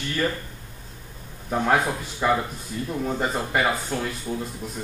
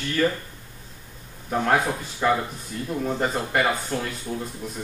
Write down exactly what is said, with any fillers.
dia da mais sofisticada possível, uma das operações todas que vocês